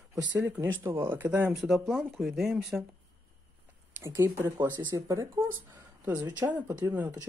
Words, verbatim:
Постілік, ніж тувала. Кидаємо сюди планку і дивимося, який перекос. Якщо перекос, то, звичайно, потрібно його точити.